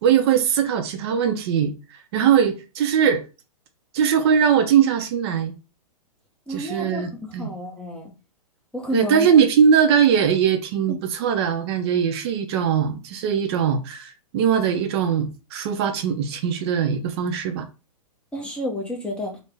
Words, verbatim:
我也会思考其他问题，然后就是就是会让我静下心来，就哦，那就是对很好哎，我可对。但是能。你拼乐高也也挺不错的，我感觉也是一种就是一种另外的一种抒发情情绪的一个方式吧。但是我就觉得